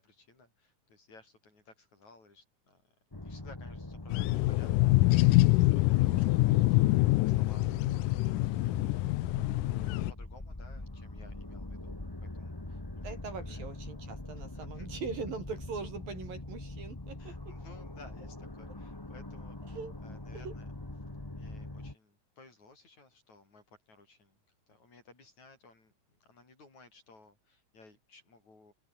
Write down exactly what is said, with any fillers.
причина. То есть я что-то не так сказал, или что-то... Не всегда, конечно, сто процентов понятно. По-другому, да, чем я имел в виду. Поэтому... Это вообще очень часто на самом деле. Нам так сложно понимать мужчин. Ну да, есть такое. Поэтому, наверное, мне очень повезло сейчас, что мой партнер очень как-то умеет объяснять. Он, она не думает, что я ч- могу